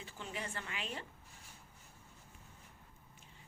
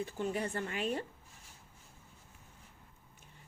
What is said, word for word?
تكون جاهزه معايا.